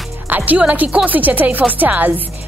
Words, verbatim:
Akiwa na kikosi cha Taifa Stars,